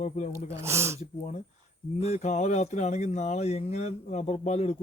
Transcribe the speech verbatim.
കുഴപ്പമില്ല, നമുക്ക് കാശ് മേടിച്ച് പോവാണ്. ഇന്ന് കാള രാത്രിയാണെങ്കിൽ നാളെ എങ്ങനെ റബ്ബർ പാൽ എടുക്കും